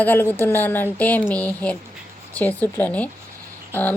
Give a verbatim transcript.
గలుగుతున్నానంటే మీ help చేసుట్లనే